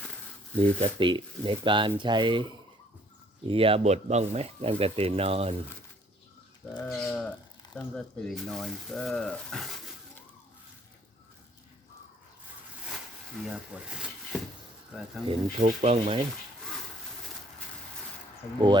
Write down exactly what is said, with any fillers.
มีสติในการใช้อิริยาบถบ้างไหมตั้งแต่ตื่นนอนก็ตั้งแต่ตื่นนอนก็อิริยาบถก็ทั้งเห็นทุกข์บ้างไหมปวด